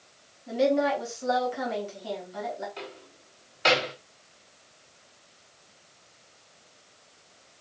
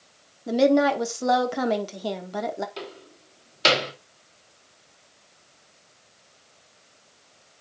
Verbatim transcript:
The midnight was slow coming to him, but at last